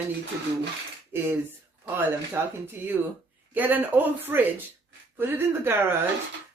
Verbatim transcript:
I need to do is, Paul, I'm talking to you, get an old fridge, put it in the garage,